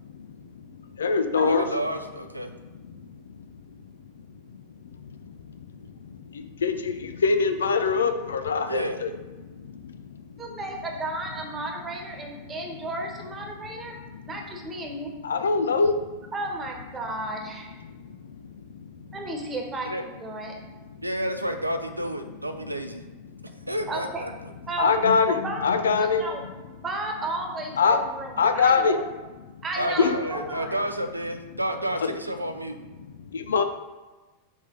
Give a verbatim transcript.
There's doors. Okay. You, can't you, you can't invite her up, or not have to? You make a Don a moderator and, and Doris a moderator? Not just me and you. I don't know. Oh my gosh. Let me see if I can do it. Yeah, that's right, Dorothy, do it. Don't be lazy. Okay. Um, I got it. Bob, I got it. No, Bob always I, I got it. I know. I know. You must